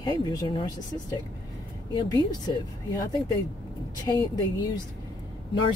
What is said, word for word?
behaviors are narcissistic, you know, abusive. You know, I think they change. They used narcissism